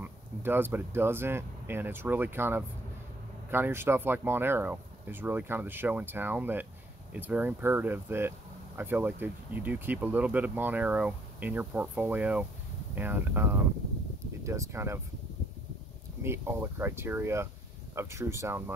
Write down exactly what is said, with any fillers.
It does, but it doesn't, and it's really kind of kind of your stuff like Monero is really kind of the show in town, that it's very imperative that I feel like that you do keep a little bit of Monero in your portfolio, and um, it does kind of meet all the criteria of true sound money.